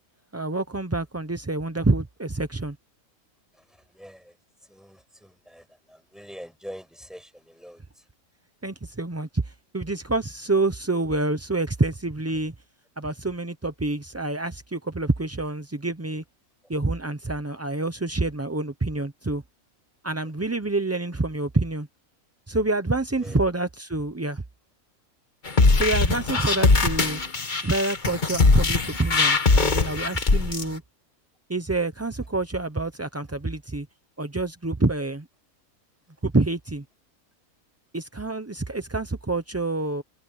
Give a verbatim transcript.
Uh, welcome back on this uh, wonderful uh, section. Yeah, so so nice, and I'm really enjoying the session a lot. Thank you so much. We've discussed so so well, so extensively about so many topics. I asked you a couple of questions. You gave me your own answer, and I also shared my own opinion too. And I'm really really learning from your opinion. So we are advancing Yeah, further to yeah. So we are advancing further to viral culture and public opinion. And then I'll be asking you: Is a cancel culture about accountability or just group uh, group hating? Is can is, is cancel culture